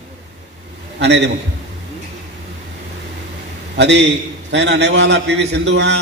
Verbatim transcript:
అనేది ముఖ్యం. అది సైనా నెహ్వాలా, పివి సింధువా